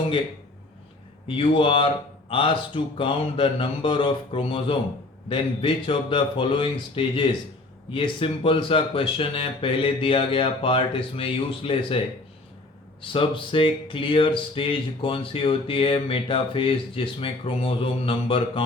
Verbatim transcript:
होंगे. You are asked to count the number of chromosome, then which of the following stages. ये simple सा question है, पहले दिया गया पार्ट इसमें यूजलेस है. सबसे क्लियर स्टेज कौन सी होती है? मेटाफेज, जिसमें क्रोमोसोम नंबर